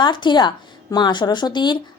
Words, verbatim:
প্রার্থীরা মা সরস্বতীর